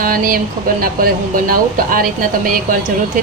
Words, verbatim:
અને એમ ખબર ના પડે હું બનાવું તો આ રીતના તમે એકવાર જરૂરથી